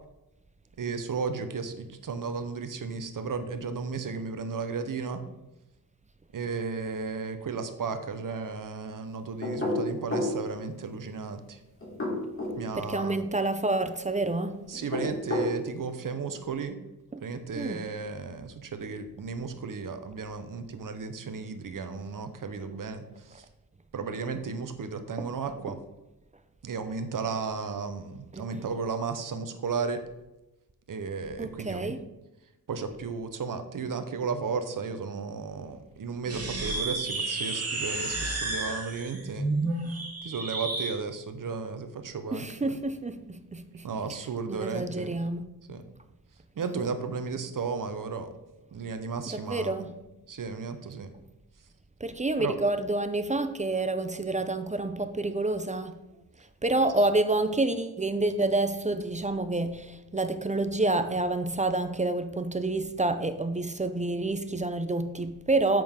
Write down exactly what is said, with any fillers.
E solo oggi ho chiesto, sono andato dal nutrizionista, però è già da un mese che mi prendo la creatina e quella spacca, cioè noto dei risultati in palestra veramente allucinanti. Mi Perché ha... aumenta la forza, vero? Sì, praticamente ti gonfia i muscoli, Mm. praticamente eh, succede che nei muscoli abbiano un tipo una ritenzione idrica, non, non ho capito bene, però praticamente i muscoli trattengono acqua e aumenta la, aumenta proprio la massa muscolare e Ok. quindi aumenta. Poi c'ha più, insomma, ti aiuta anche con la forza. Io sono, in un mese ho fatto dei progressi pazzeschi, cioè riesco a sollevare praticamente, ti sollevo a te adesso, già se faccio panca. No, assurdo, Non veramente. esageriamo. Sì. Ogni tanto mi dà problemi di stomaco, però in linea di massima, Davvero? sì, ogni tanto sì. Perché io mi Però, ricordo anni fa che era considerata ancora un po' pericolosa, però ho- avevo anche visto che invece adesso diciamo che la tecnologia è avanzata anche da quel punto di vista e ho visto che i rischi sono ridotti, però